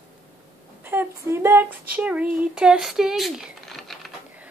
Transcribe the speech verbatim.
Pepsi Max Cherry testing.